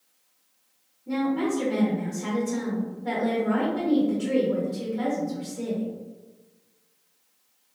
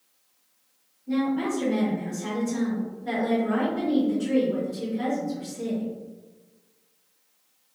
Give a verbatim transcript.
Now, Master Meadow Mouse had a tunnel that led right beneath the tree where the two cousins were sitting.